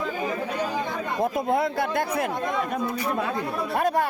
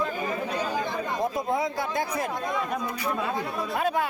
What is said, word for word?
কত ভয়ঙ্কর দেখছেন। আরে